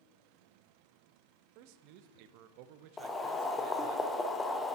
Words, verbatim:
First newspaper over which I